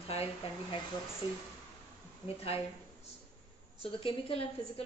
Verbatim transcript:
methyl can be hydroxyl methyl. So the chemical and physical